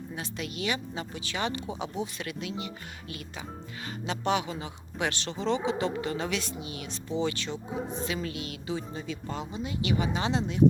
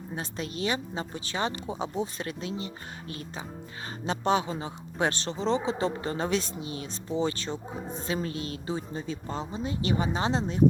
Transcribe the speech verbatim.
настає на початку або в середині літа. На пагонах першого року, тобто навесні з почок, з землі йдуть нові пагони, і вона на них